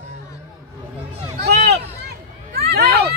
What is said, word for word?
Go! Go!